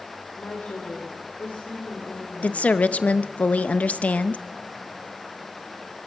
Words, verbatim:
Did Sir Richmond fully understand?